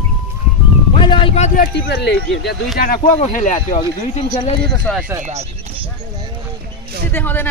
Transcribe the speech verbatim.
मैले अघि कति टिपेर ल्याइदिएँ त्यहाँ दुईजना को को खेले थियो अघि दुई टिम खेल्दै थियो त सय सय भाग देखाउँदैन